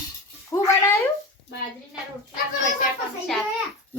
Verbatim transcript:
હું બનાવ્યું બાજરીના રોટલા બટાકાનું શાક.